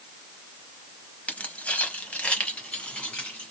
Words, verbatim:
(no speech)